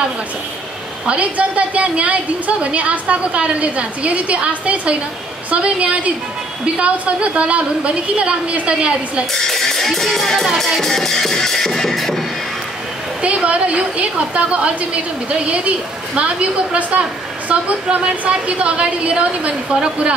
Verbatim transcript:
गर्छ। हरेक जनता त्यहाँ न्याय दिन्छ भन्ने आस्थाको कारणले जान्छ। यदि त्यो आस्थै छैन, सबै न्यायाधीश बिकाउ छन् र दलाल हुन् भने किन राख्ने यस्ता न्यायाधीशलाई? त्यही भएर यो एक हप्ताको अल्टिमेटमभित्र यदि महाभियोगको प्रस्ताव सबुत प्रमाण साथ कि त अगाडि लिएर आउने भन्ने फरक कुरा